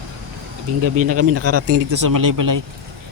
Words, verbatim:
Gabing gabi na kami nakarating dito sa Malaybalay.